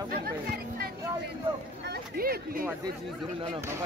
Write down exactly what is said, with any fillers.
Não,